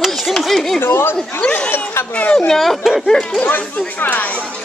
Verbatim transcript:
What do you mean? No. No.